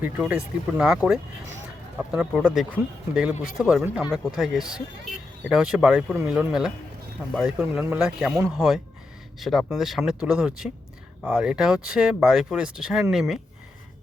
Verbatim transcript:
ভিডিওটা স্কিপ না করে আপনারা পুরোটা দেখুন, দেখলে বুঝতে পারবেন আমরা কোথায় গেছি। এটা হচ্ছে বারুইপুর মিলন মেলা। বারুইপুর মিলন মেলা কেমন হয় সেটা আপনাদের সামনে তুলে ধরছি। আর এটা হচ্ছে বারুইপুর স্টেশনে নেমে